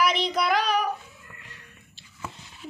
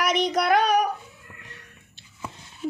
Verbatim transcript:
तैयारी करो।